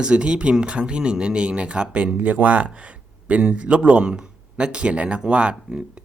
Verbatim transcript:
หนังสือที่พิมพ์ครั้งที่หนึ่งนั่นเองนะครับเป็นเรียกว่าเป็นรวบรวมนักเขียนและนักวาด